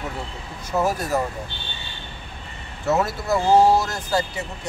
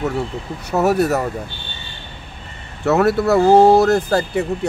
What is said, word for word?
পর্যন্ত খুব সহজে যাওয়া যায়। যখনই তোমরা ওরে চারটে খুঁটি